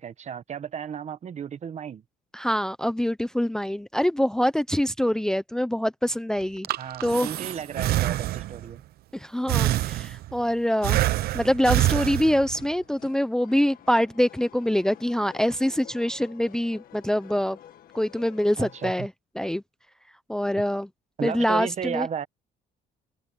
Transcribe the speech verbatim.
अच्छा, क्या बताया नाम आपने? Beautiful mind. हाँ, अ ब्यूटीफुल माइंड। अरे बहुत अच्छी स्टोरी है, तुम्हें बहुत पसंद आएगी। हाँ, तो सुन के ही लग रहा है कि बहुत अच्छी स्टोरी है। हाँ, और अ, मतलब लव स्टोरी भी है उसमें, तो तुम्हें वो भी एक पार्ट देखने को मिलेगा कि हाँ ऐसी सिचुएशन में भी मतलब अ, कोई तुम्हें मिल सकता अच्छा, है टाइप। और अ, फिर लव स्टोरी से लास्ट में। याद आया।